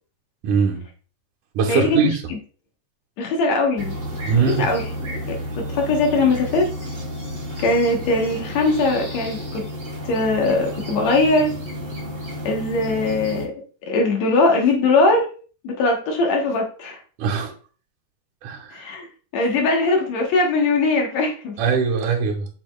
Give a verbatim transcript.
إمم. بس فهي دي كانت رخيصة. مشكلتي. رخيصة أوي، رخيصة إمم. أوي. كنت فاكرة ساعتها لمّا سافرت كانت الخمسة كانت كنت كنت باغيّر ال الدولا المِيّة دولار بتلاتاشر ألف بَت. دي بقى الوحيدة اللي كنت بابقى فيها مليونير فاهم؟ أيوه، أيوه.